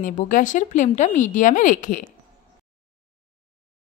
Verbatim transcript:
নেব গ্যাসের ফ্লেমটা মিডিয়ামে রেখে।